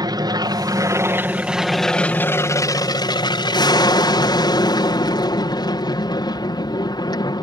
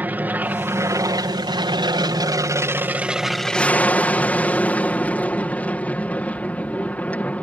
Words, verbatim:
(no speech)